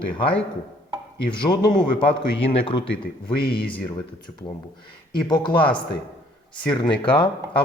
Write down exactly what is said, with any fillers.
гайку і в жодному випадку її не крутити. Ви її зірвете, цю пломбу. І покласти сірника